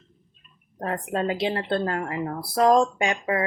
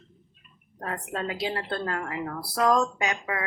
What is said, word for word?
Tapos lalagyan na to ng ano, salt, pepper,